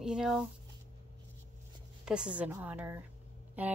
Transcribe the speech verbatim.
You know, this is an honor.